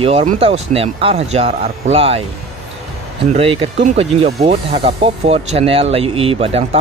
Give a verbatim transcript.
yor menta usnem ar hajar ar kulai Henry ket kum ko jing yo bot ha ka pop for channel layu i badang